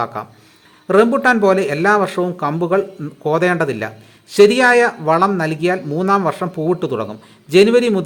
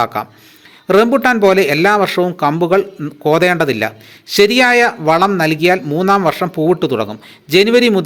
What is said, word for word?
ആക്കാം. റംബുട്ടാൻ പോലെ എല്ലാ വർഷവും കമ്പുകൾ കോതേണ്ടതില്ല. ശരിയായ വളം നൽകിയാൽ മൂന്നാം വർഷം പൂവിട്ട് തുടങ്ങും. ജനുവരി മുതൽ